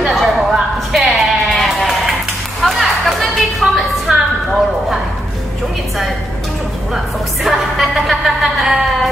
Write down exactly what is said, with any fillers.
就最好啦，耶！好啦，咁呢啲 comments 差唔多咯喎。係，總結就係觀眾好難服侍。